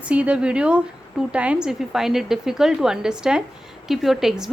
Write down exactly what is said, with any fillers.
See the video two times. If you find it difficult to understand, keep your textbook